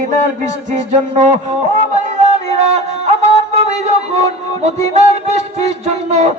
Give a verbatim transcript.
মদিনার বৃষ্টির জন্য ও ভাইরা আমার নবী যখন মদিনার বৃষ্টির জন্য